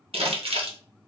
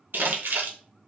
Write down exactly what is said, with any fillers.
(no speech)